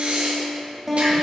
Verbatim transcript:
(no speech)